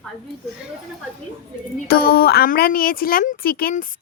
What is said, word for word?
তো আমরা নিয়েছিলাম চিকেন